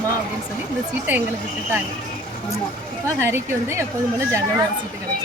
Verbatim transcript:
அப்படின்னு சொல்லி இந்த சீட்டை எங்களுக்கு விட்டுட்டாங்க. ஆமாம், இப்போ ஹரிக்கு வந்து எப்போதும் போல ஜன்னல் சீட்டு கிடச்சி